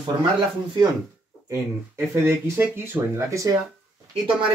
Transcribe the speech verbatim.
transformar la función en f de xx o en la que sea y tomar